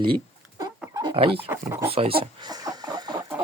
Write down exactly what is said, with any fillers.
Ай, не кусайся.